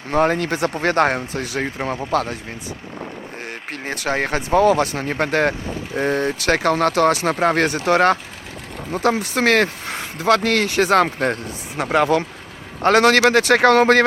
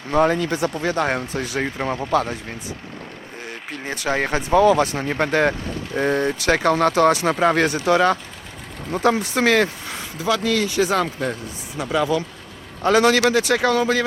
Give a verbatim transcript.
No ale niby zapowiadają coś, że jutro ma popadać, więc yy, pilnie trzeba jechać zwałować. No nie będę yy, czekał na to, aż naprawię Zetora. No tam w sumie dwa dni się zamknę z naprawą, ale no nie będę czekał, no bo nie